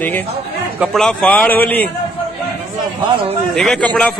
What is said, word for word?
ठीक है, कपड़ा फाड़ होली, ठीक है, कपड़ा